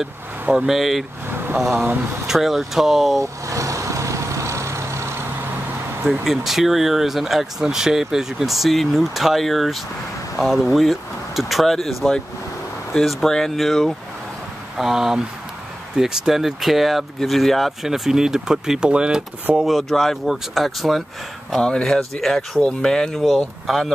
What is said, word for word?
or made, um, trailer tow. The interior is in excellent shape, as you can see. New tires. Uh, the wheel, the tread is like is brand new. Um, the extended cab gives you the option if you need to put people in it. The four-wheel drive works excellent. Um, it has the actual manual on the